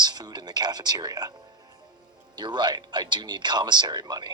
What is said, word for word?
food in the cafeteria. You're right, I do need commissary money.